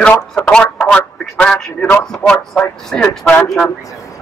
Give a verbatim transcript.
You don't support port expansion. You don't support Site C expansion.